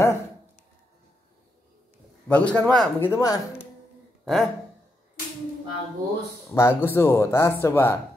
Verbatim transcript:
Hah? Bagus kan, Mak? Begitu, Mak? Hah? Bagus. Bagus tuh. Tas coba.